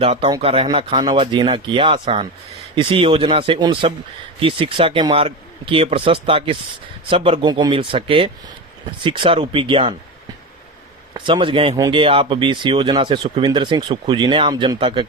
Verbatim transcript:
दाताओं का रहना खाना व जीना किया आसान। इसी योजना से उन सब की शिक्षा के मार्ग की प्रशस्त ताकि सब वर्गों को मिल सके शिक्षा रूपी ज्ञान। समझ गए होंगे आप भी इस योजना से सुखविंदर सिंह सुक्खू जी ने आम जनता का